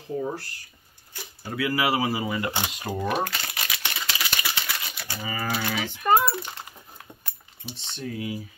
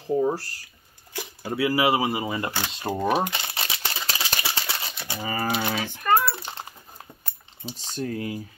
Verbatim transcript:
horse. That'll be another one that'll end up in the store. Alright. Let's see.